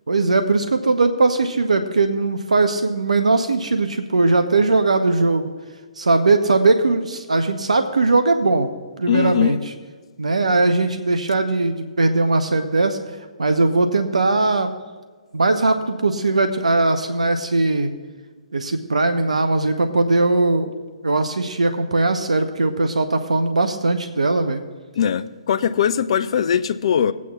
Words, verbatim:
Pois é, por isso que eu tô doido pra assistir, velho, porque não faz o menor sentido, tipo, eu já ter jogado o jogo, saber, saber que o- a gente sabe que o jogo é bom, Uhum. primeiramente, né? Aí a gente deixar de, de perder uma série dessa, mas eu vou tentar o mais rápido possível ati- a- assinar esse, esse Prime na Amazon para poder eu, eu assistir e acompanhar a série, porque o pessoal tá falando bastante dela, velho. Né? Qualquer coisa você pode fazer, tipo.